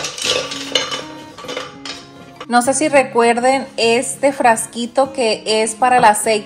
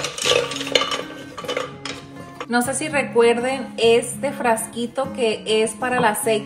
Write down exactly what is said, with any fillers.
No sé si recuerden este frasquito que es para el aceite